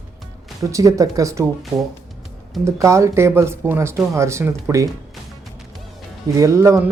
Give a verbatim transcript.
ರುಚಿಗೆ ತಕ್ಕಷ್ಟು ಉಪ್ಪು, ಒಂದು ಕಾಲು ಟೇಬಲ್ ಸ್ಪೂನಷ್ಟು ಅರಿಶಿಣದ ಪುಡಿ, ಇದೆಲ್ಲವನ್ನು